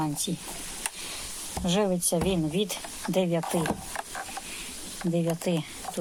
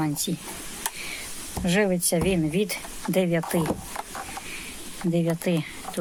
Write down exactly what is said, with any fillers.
Живиться він від дев'яти. дев'яти